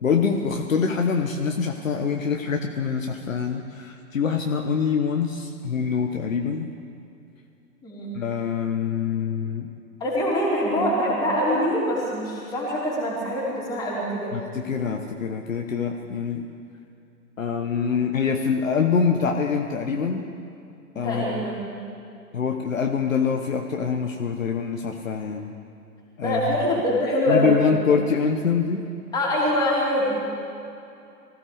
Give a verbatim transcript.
برضه اختار لك حاجة مش الناس مش عارفاها قوي، مش لك حاجات كمان الناس عارفاها يعني. في واحدة اسمها only ones who know تقريبا. مم. أم... انا في اغنيه بحبها بحبها قوي ليه، بس مش بصراحه مش فاكره اسمها، بس حاجه كنت اسمها قبل كده. هفتكرها هفتكرها كده كده يعني. أم... هي في الألبوم بتاع اي ام تقريبا. أم... تقريبا. هو الألبوم ده اللي هو فيه أكتر أغاني مشهورة تقريبا الناس عارفاها يعني. لا لا، في أم... واحده بجد حلوه Number قوي. One Party Anthem دي. اه ايوه هي دي.